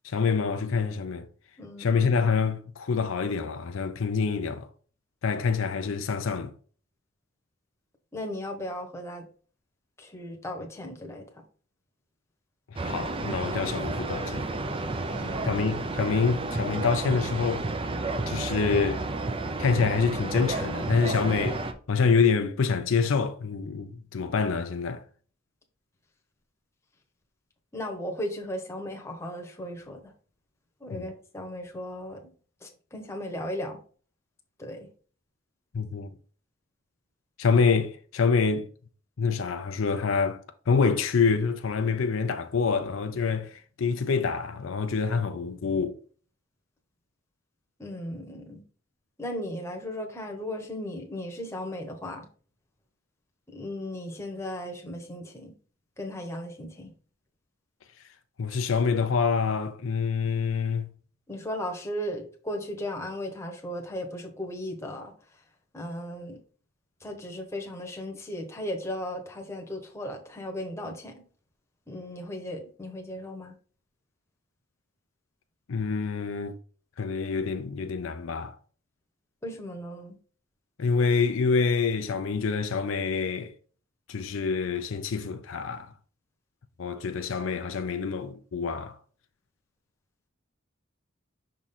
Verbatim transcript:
小美吗？我去看一下小美。小美嗯，现在好像哭的好一点了，好像平静一点了，但看起来还是丧丧的。那你要不要和他去道个歉之类的？好，那我叫小明去道歉。小明，小明，小明道歉的时候，就是看起来还是挺真诚的，但是小美好像有点不想接受，嗯，怎么办呢？现在？那我会去和小美好好的说一说的。我会嗯跟小美说，跟小美聊一聊。对，嗯哼。小美，小美那啥，她说她很委屈，就从来没被别人打过，然后就是第一次被打，然后觉得她很无辜。嗯，那你来说说看，如果是你，你是小美的话，嗯你现在什么心情？跟她一样的心情？我是小美的话，嗯，你说老师过去这样安慰她说，她也不是故意的，嗯，她只是非常的生气，她也知道她现在做错了，她要跟你道歉，嗯，你会接你会接受吗？嗯，可能有点有点难吧，为什么呢？因为因为小明觉得小美就是先欺负他，我觉得小美好像没那么无辜啊。